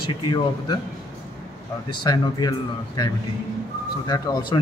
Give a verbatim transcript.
C T O of the uh, this synovial uh, cavity. So that also